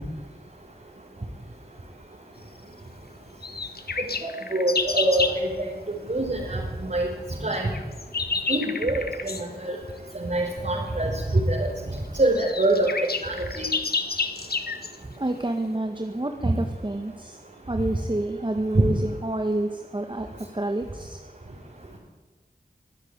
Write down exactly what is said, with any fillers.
It's not good. Uh, I tend to use an app my style. Being more experimental, it's a nice contrast to the still the world of technology. I can imagine what kind of paints are you say are you using oils or ac- acrylics?